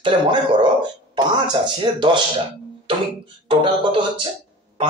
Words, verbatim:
তাহলে মনে করো পাঁচ আছে দশটা, তুমি টোটাল কত হচ্ছে?